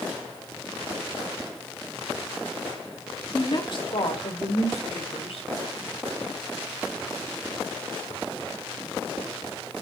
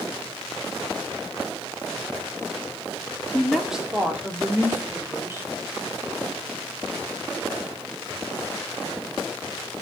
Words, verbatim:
The next part of the newspapers